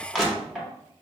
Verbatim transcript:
(no speech)